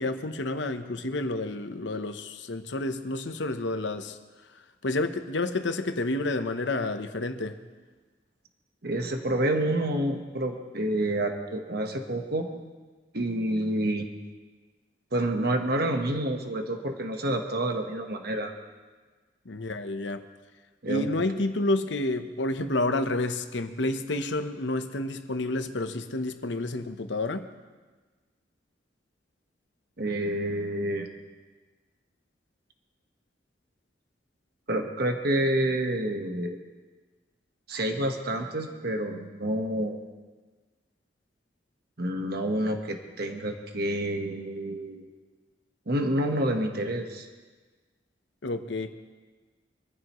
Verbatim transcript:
Ya funcionaba inclusive lo, del, lo de los sensores, no sensores, lo de las... Pues ya, ve que- ya ves que te hace que te vibre de manera diferente. Eh, se probé uno pro- eh, a- hace poco y pues no, no era lo mismo, sobre todo porque no se adaptaba de la misma manera. Ya, ya, ya. Era Y un no hay poquito. títulos que, por ejemplo, ahora al revés, que en PlayStation no estén disponibles, pero sí estén disponibles en computadora. Eh, creo, creo que sí hay bastantes, pero no, no uno que tenga que, un- no uno de mi interés. Ok.